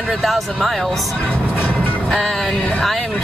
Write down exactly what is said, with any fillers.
one hundred thousand miles, and I am